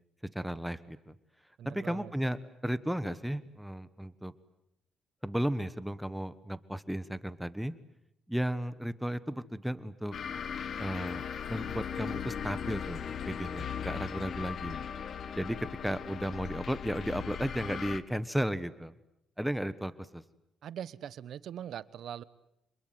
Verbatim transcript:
secara live gitu. Bener Tapi kamu banget. punya ritual nggak sih, mmm, untuk sebelum nih, sebelum kamu nge-post di Instagram tadi, yang ritual itu bertujuan untuk, eee, membuat kamu itu stabil tuh idenya, nggak ragu-ragu lagi. Jadi ketika udah mau di-upload, ya di-upload aja nggak di-cancel gitu. Ada nggak ritual khusus? Ada sih Kak sebenarnya cuma nggak terlalu